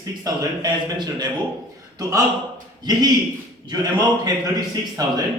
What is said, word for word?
Six thousand as mentioned above. तो अब यही जो अमाउंट है थर्टी सिक्स थाउजेंड,